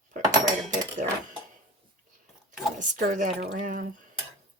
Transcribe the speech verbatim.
Put quite a bit there. I'm going to stir that around.